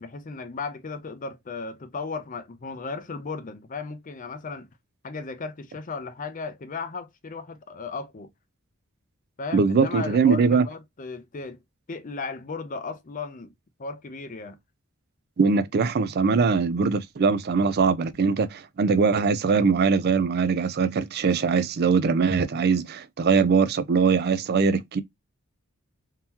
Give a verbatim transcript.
بحيث انك بعد كده تقدر ت- تطور فما فما تغيرش البوردة. انت فاهم؟ ممكن يعني مثلا حاجة زي كارت الشاشة ولا حاجة تبيعها وتشتري واحد آه، اقوى. فاهم؟ بالظبط، انت انما تعمل الحوار ايه انك بقى؟ تقعد ت- ت- تقلع البوردة اصلا حوار كبير يعني. وانك تبيعها مستعمله، البورده بتبقى مستعمله صعبه، لكن انت عندك بقى عايز تغير معالج، غير معالج، عايز تغير كارت شاشه، عايز تزود رامات، عايز تغير باور سبلاي، عايز تغير الكي